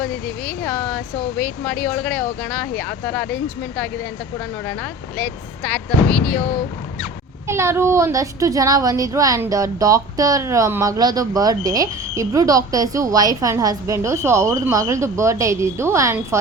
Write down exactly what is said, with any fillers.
ಬಂದಿದ್ದೀವಿ. So weight ಮಾಡಿ ಒಳಗಡೆ ಹೋಗೋಣ, ಯಾವ ಥರ ಅರೇಂಜ್ಮೆಂಟ್ ಆಗಿದೆ ಅಂತ ಕೂಡ ನೋಡೋಣ. Let's start the video. ಎಲ್ಲರೂ ಒಂದಷ್ಟು ಜನ ಬಂದಿದ್ರು ಆ್ಯಂಡ್ ಡಾಕ್ಟರ್ ಮಗಳದು ಬರ್ಡೇ, ಇಬ್ಬರು doctors wife and husband. So ಅವ್ರದ್ದು ಮಗಳದ್ದು ಬರ್ಡೇ ಇದ್ದಿದ್ದು ಆ್ಯಂಡ್